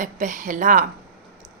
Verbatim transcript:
पहला